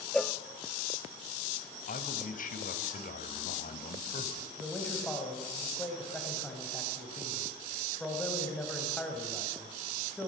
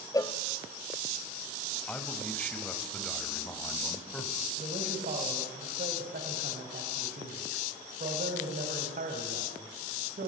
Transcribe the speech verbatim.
I believe she left her diary behind on purpose. The winter followed, and displayed the second time attacked the opinion. For although he had never entirely left her, still